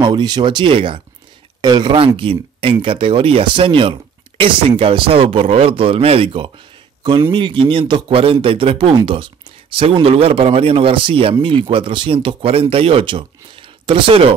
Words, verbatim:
Mauricio Bachiega. El ranking en categoría senior es encabezado por Roberto Del Médico, con mil quinientos cuarenta y tres puntos. Segundo lugar para Mariano García, mil cuatrocientos cuarenta y ocho. Tercero,